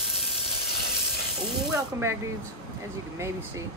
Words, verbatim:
Welcome back, dudes. As you can maybe see,